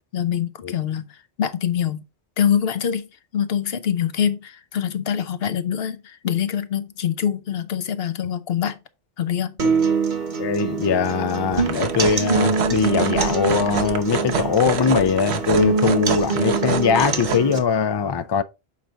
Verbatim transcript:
Giờ mình cứ kiểu là bạn tìm hiểu theo hướng của bạn trước đi, nhưng mà tôi sẽ tìm hiểu thêm, sau đó chúng ta lại họp lại lần nữa để lên kế hoạch nó chỉn chu, tức là tôi sẽ vào tôi họp cùng bạn, hợp lý không? Ok, giờ để tôi ờ, đi dạo dạo ờ, mấy cái chỗ bánh mì, ờ, tôi thu lại cái giá chi phí cho ờ, bà coi.